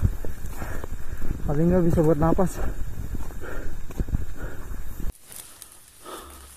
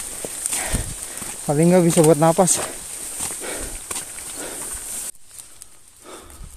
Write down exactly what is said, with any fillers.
Paling nggak bisa buat napas.